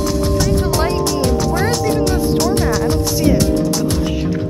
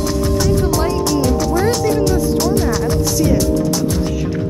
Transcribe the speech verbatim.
Trying to light me, but where is even the storm at? I don't see it. Gosh.